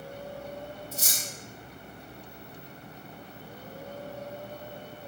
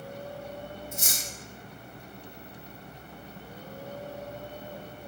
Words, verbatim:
(no speech)